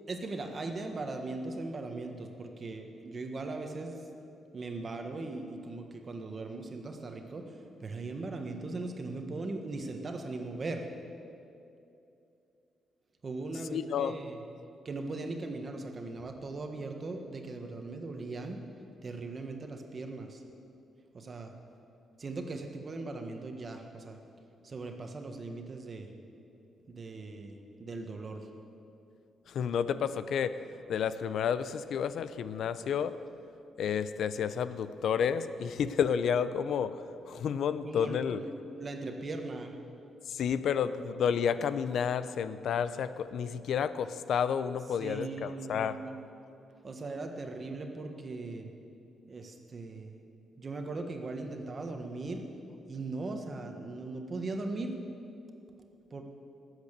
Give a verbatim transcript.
Es que mira, hay de embaramientos a embaramientos, porque yo igual a veces me embaro y, y como que cuando duermo siento hasta rico, pero hay embaramientos en los que no me puedo ni, ni sentar, o sea, ni mover. Hubo una Sí, vez no. que, que no podía ni caminar, o sea, caminaba todo abierto, de que de verdad me dolían terriblemente las piernas. O sea, siento que ese tipo de embaramiento ya, o sea, sobrepasa los límites de, de, del dolor. ¿No te pasó que de las primeras veces que ibas al gimnasio, este, hacías abductores y te dolía como un Como montón el... el- la entrepierna. Sí, pero dolía caminar, sentarse, aco- ni siquiera acostado uno podía Sí. descansar. O sea, era terrible porque, este, yo me acuerdo que igual intentaba dormir y no, o sea, no, no podía dormir por,